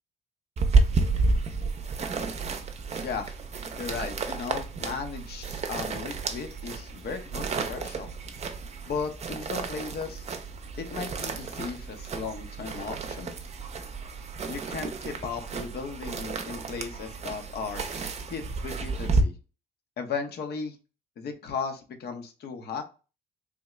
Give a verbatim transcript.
Yeah, you're right. You know, manage um, liquid is very controversial, but in some places it might be the safest long-term option. You can't keep up with building in places that are hit repeatedly. Eventually, the cost becomes too high.